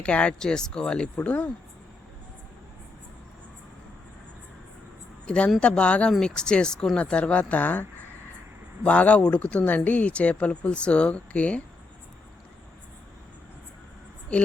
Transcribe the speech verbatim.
Add చేసుకోవాలి. ఇప్పుడు ఇదంతా బాగా మిక్స్ చేసుకున్న తర్వాత బాగా ఉడుకుతుందండి ఈ చేపల పులుసుకి.